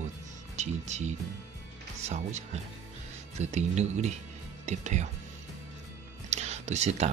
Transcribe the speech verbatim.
chín chín sáu chẳng hạn, từ tính nữ đi. Tiếp theo tôi sẽ tạo